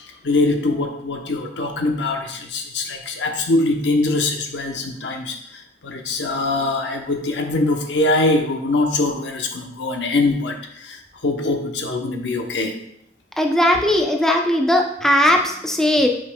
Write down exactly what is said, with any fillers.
related to what what you're talking about. It's it's, it's like absolutely dangerous as well sometimes. But it's uh, with the advent of A I, we're not sure where it's going to go and end. But hope hope it's all going to be okay. Exactly, exactly. The apps say